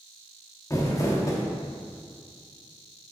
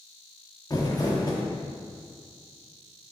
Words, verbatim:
(no speech)